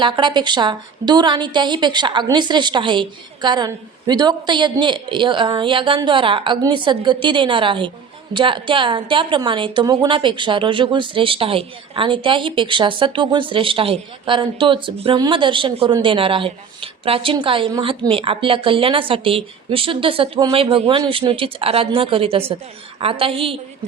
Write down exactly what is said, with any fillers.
लाकडापेक्षा दूर आणि त्याहीपेक्षा अग्निश्रेष्ठ आहे, कारण विधोक्त यज्ञ यागांद्वारा अग्नी सद्गती देणारा आहे. ज्या त्या त्याप्रमाणे तमोगुणापेक्षा रजोगुण श्रेष्ठ आहे आणि त्याहीपेक्षा सत्वगुण श्रेष्ठ आहे, कारण तोच ब्रह्मदर्शन करून देणारा आहे. प्राचीन काळी महात्मे आपल्या कल्याणासाठी विशुद्ध सत्वमय भगवान विष्णूचीच आराधना करीत असत. आताही